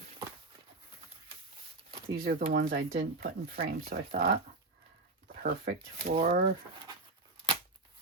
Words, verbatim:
These are the ones I didn't put in frame, so I thought perfect for